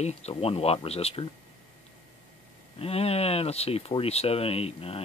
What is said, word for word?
It's a one watt resistor. And let's see, forty-seven, eight, nine.